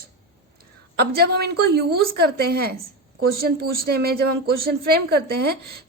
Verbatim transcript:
अब जब हम इनको यूज करते हैं क्वेश्चन पूछने में, जब हम क्वेश्चन फ्रेम करते हैं